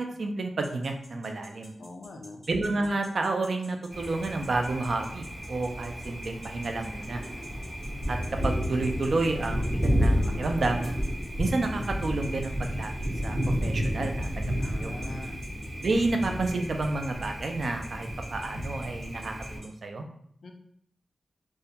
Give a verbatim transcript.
Kahit simpleng paghinga ng malalim. Oo nga 'no. May mga tao ring natutulungan ng bagong hobby o kahit simpleng pahinga lang muna. At kapag tuloy-tuloy ang bigat ng pakiramdam, minsan nakakatulong din ang paglapit sa professional na tagapayo. Ah, May napapansin ka bang mga bagay na kahit papaano ay nakakatulong sa'yo? hmm.